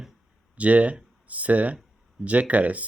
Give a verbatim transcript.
C, S, C karesi.